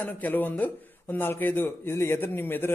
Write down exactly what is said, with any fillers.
ನಾನು ಕೆಲವೊಂದು ಒಂದು ನಾಲ್ಕೈದು ಇಲ್ಲಿ ಎದುರು ನಿಮ್ಮ ಎದುರು